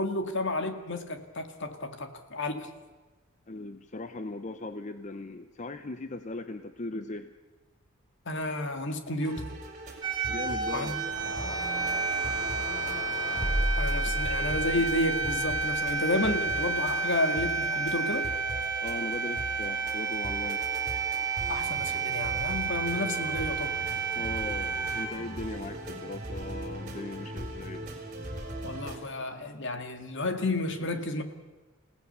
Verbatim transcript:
كله كتاب عليك ماسكه تك تك تك تك علقه. بصراحة الموضوع صعب جدا. صحيح نسيت أسألك، أنت بتدرس إيه؟ انا هندسه كمبيوتر. جامد بقى. انا نفس يعني انا زي زيك بالظبط، نفس انت دايما انت برضه حاجه ريليت بالكمبيوتر كده. اه أنا بدرس حسابات ومعلومات. احسن ناس في الدنيا يعني، يعني من نفس المجال يعتبر. اه أنت إيه الدنيا معاك في الدراسة؟ الدنيا ماشية إزاي؟ والله يا اخويا يعني دلوقتي مش مركز